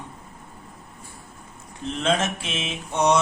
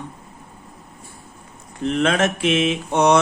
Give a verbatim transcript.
लड़के और